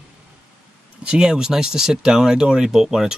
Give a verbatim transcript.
So yeah, it was nice to sit down. I'd already bought one or two